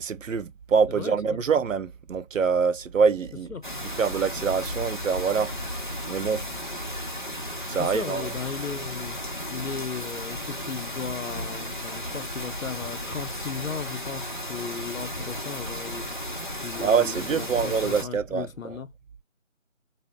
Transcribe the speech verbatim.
c'est plus, bon, on C'est peut dire vrai le même ça? joueur même. Donc, euh, c'est ouais, il, Bien il- sûr. il perd de l'accélération, il perd, voilà. Mais bon, ça Bien sûr, arrive, hein. et ben, il est, il est, euh, écoute, il doit, enfin, je pense qu'il va faire euh, trente-six ans, je pense que l'an prochain, ouais, il, il Ah ouais, est, c'est il vieux va pour un faire joueur de trente ans et basket, ouais. plus maintenant.